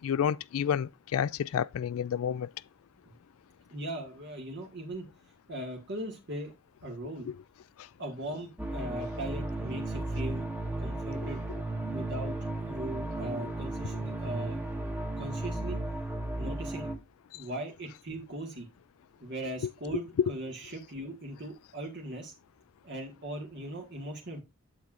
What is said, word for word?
You don't even catch it happening in the moment. Yeah, well, you know, even uh, colors play a role. A warm uh, palette makes you feel comforted without you uh, conscious, uh, consciously noticing why it feels cozy, whereas cold colors shift you into alertness and or you know emotional.